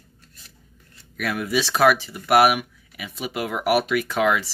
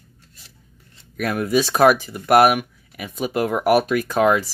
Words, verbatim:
You're going to move this card to the bottom and flip over all three cards